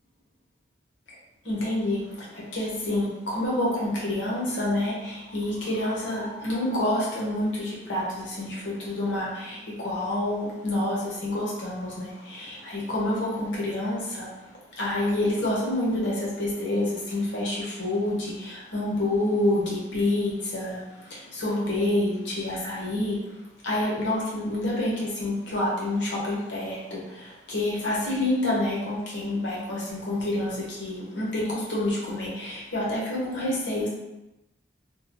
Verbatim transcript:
Entendi. É porque, assim, como eu vou com criança, né, e criança não gosta muito de pratos, assim, de frutos do mar igual nós, assim, gostamos, né. Aí como eu vou com criança, aí eles gostam muito dessas besteiras, assim, fast food, hambúrguer, pizza, sorvete, açaí. Aí, nossa, ainda bem que, assim, que lá tem um shopping perto, que facilita, né, com quem vai com, assim, com criança que não tem costume de comer. Eu até fico com receio